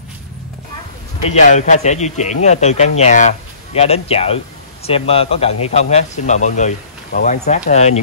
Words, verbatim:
Bây giờ Kha sẽ di chuyển từ căn nhà ra đến chợ xem có gần hay không ha. Xin mời mọi người và quan sát những